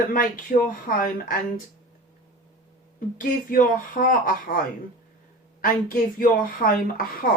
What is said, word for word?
make your home and give your heart a home and give your home a heart.